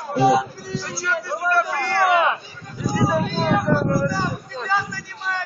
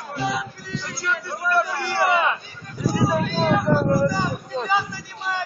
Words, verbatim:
Вот.